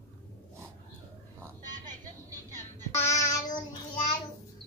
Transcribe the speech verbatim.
Baru